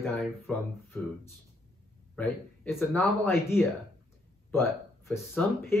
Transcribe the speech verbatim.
dying from foods, right? It's a novel idea, but for some patients,